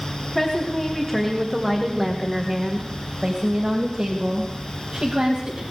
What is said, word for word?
Presently, returning with the lighted lamp in her hand, placing it on the table, she glanced